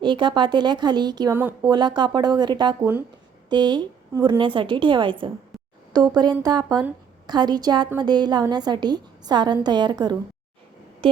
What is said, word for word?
एका पातेल्याखाली किंवा मग ओला कापड वगैरे टाकून ते मुरण्यासाठी ठेवायचं। तोपर्यंत आपण खारीच्या आतमध्ये लावण्यासाठी सारण तयार करू।